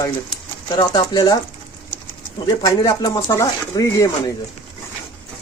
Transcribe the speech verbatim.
लागले. तर आता आपल्याला म्हणजे फायनली आपला मसाला रेडी आहे म्हणायचं.